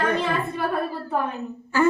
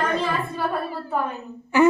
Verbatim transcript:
আমি আশীর্বাদ হাতে করতে হয়নি।